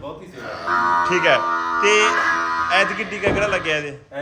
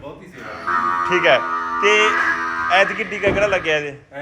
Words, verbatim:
ਬਹੁਤੀ ਸੇਵਾ ਠੀਕ ਹੈ। ਤੇ ਐਤਕੀ ਟੀਕਾ ਕਿਹੜਾ ਲੱਗਿਆ ਇਹਦੇ?